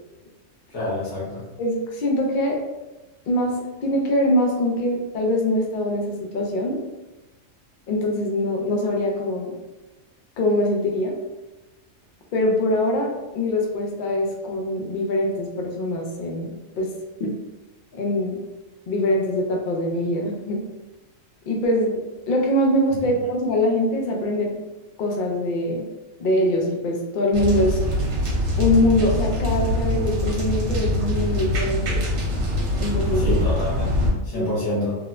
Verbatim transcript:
Claro, exacto. Es, siento que más, tiene que ver más con que tal vez no he estado en esa situación, entonces no, no sabría cómo, cómo me sentiría. Pero por ahora mi respuesta es con diferentes personas en, pues, en diferentes etapas de mi vida. Y pues lo que más me gusta de conocer a la gente es aprender cosas de, de ellos y pues todo el mundo es un mundo, o sea, cada vez el crecimiento es un mundo diferente. Entonces, Sí, totalmente. cien por ciento.